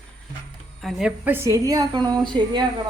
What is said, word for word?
അതിനെപ്പോൾ ശരിയാക്കണോ ശരിയാക്കണോ